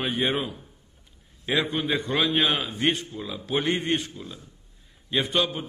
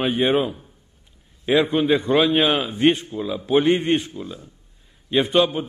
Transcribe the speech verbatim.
Γερό. Έρχονται χρόνια δύσκολα, πολύ δύσκολα. Γι' αυτό από